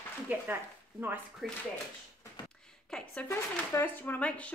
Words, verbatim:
to get that nice crisp edge. Okay, so first things first, you want to make sure